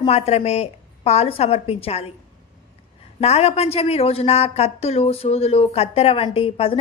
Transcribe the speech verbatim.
మాత్రమే పాలు సమర్పించాలి. నాగపంచమి రోజున కత్తులు, సూదులు, కత్తెర వంటి పదును